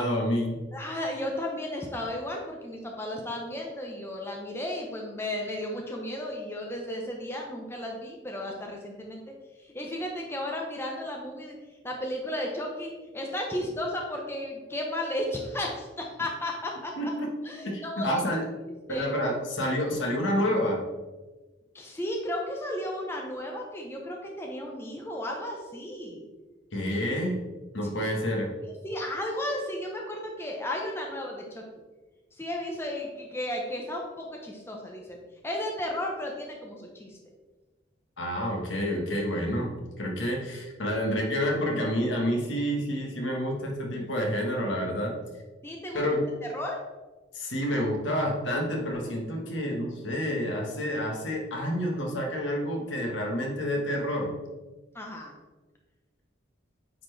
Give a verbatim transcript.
a mí. Ah, yo también estaba igual porque mis papás la estaban viendo y yo la miré y pues me, me dio mucho miedo y yo desde ese día nunca las vi, pero hasta recientemente. Y fíjate que ahora mirando la movie, la película de Chucky, está chistosa porque qué mal hecha está. Ah, sal, pero, pero, salió, salió una nueva. Sí, creo que salió una nueva que yo creo que tenía un hijo o algo así. ¿Qué? No puede ser. Sí, algo así. Yo me acuerdo que hay una nueva de Chucky. Sí, he visto que, que, que está un poco chistosa, dicen. Es de terror, pero tiene como su chiste. Ah, ok, ok, bueno. Creo que la tendré que ver porque a mí, a mí sí, sí, sí me gusta este tipo de género, la verdad. ¿Sí te gusta Pero el terror? sí, me gusta bastante, pero siento que, no sé, hace, hace años no sacan algo que realmente dé terror. Ajá.